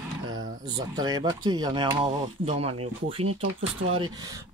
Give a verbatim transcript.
e, zatrebati, jer nemamo doma ni u kuhinji toliko stvari.